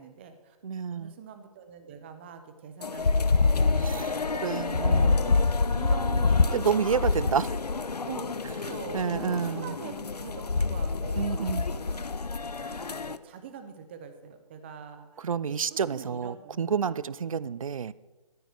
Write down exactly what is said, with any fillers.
되는데 어느 네. 순간부터는 내가 막 이렇게 계산하고 그래. 어. 근데 너무 이해가 된다. 예예. 음음. 자괴감이 들 때가 있어요. 내가 그러면 이 이 시점에서 충분히 이런 궁금한 게 좀 생겼는데